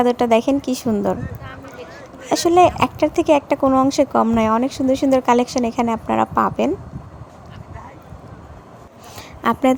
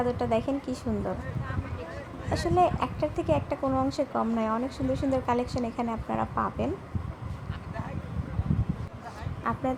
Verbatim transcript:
চাদরটা দেখেন কি সুন্দর, আসলে একটার থেকে একটা কোনো অংশে কম নয়। অনেক সুন্দর সুন্দর কালেকশন এখানে আপনারা পাবেন। আপনারা